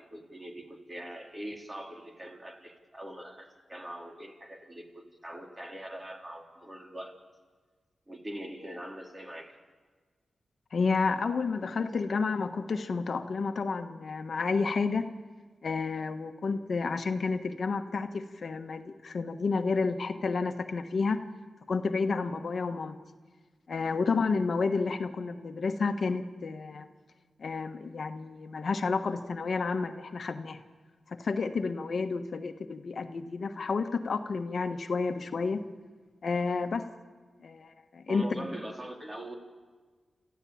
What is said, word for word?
والدنيا دي كنت ايه الصعب اللي كان قبلك اول ما دخلت الجامعه، وايه الحاجات اللي كنت اتعودت عليها بقى مع مرور الوقت، والدنيا دي كانت عامله ازاي معاكي؟ هي أول ما دخلت الجامعة ما كنتش متأقلمة طبعا مع أي حاجة. آه، وكنت عشان كانت الجامعة بتاعتي في مدي- في مدينة غير الحتة اللي أنا ساكنة فيها، فكنت بعيدة عن بابايا ومامتي. آه، وطبعا المواد اللي احنا كنا بندرسها كانت آه، آم، يعني ملهاش علاقة بالثانوية العامة اللي احنا خدناها. فاتفاجئت بالمواد واتفاجئت بالبيئة الجديدة، فحاولت أتأقلم يعني شوية بشوية. آه، بس آه، هو انت الموضوع بيبقى صعب في الاول،